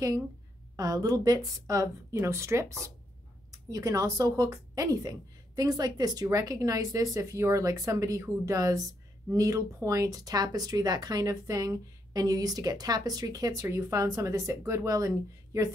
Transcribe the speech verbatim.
uh, little bits of, you know, strips. You can also hook anything. Things like this. Do you recognize this if you're like somebody who does needlepoint, tapestry, that kind of thing, and you used to get tapestry kits, or you found some of this at Goodwill and you're